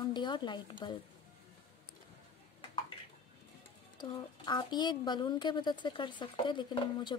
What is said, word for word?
around your light bulb। तो आप ये एक बलून के मदद से कर सकते हैं, लेकिन मुझे